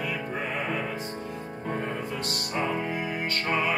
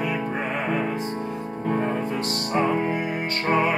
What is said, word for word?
grass where the sun shines.